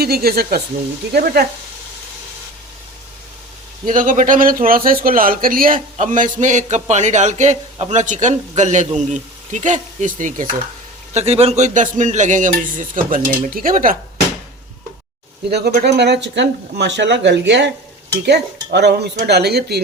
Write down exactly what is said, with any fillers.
तरीके से कस लूंगी। ठीक है बेटा, ये देखो बेटा मैंने थोड़ा सा इसको लाल कर लिया है। अब मैं इसमें एक कप पानी डाल के अपना चिकन गलने दूंगी। ठीक है, इस तरीके से तकरीबन कोई दस मिनट लगेंगे मुझे इसको गलने में। ठीक है बेटा, ये देखो बेटा मेरा चिकन माशाल्लाह गल गया है। ठीक है, और अब हम इसमें डालेंगे तीन